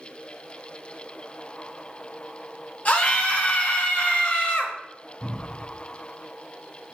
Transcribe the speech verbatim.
(no speech)